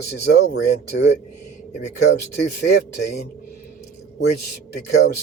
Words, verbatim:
is over into it, it becomes two fifteen, which becomes